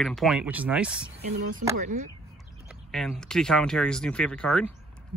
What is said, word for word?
and point, which is nice. And the most important. And Kitty Commentary's new favorite card.